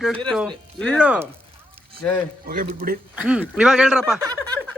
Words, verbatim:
ಇವಾಗ ಹೇಳ್ರಪ್ಪ.